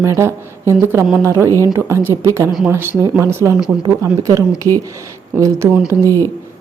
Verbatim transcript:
మేడ ఎందుకు రమ్మన్నారో ఏంటో అని చెప్పి కనక మహాలక్ష్మి మనసులో అనుకుంటూ అంబిక రూమ్కి వెళ్తూ ఉంటుంది.